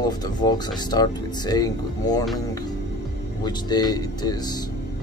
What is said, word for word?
All of the vlogs I start with saying good morning, which day it is.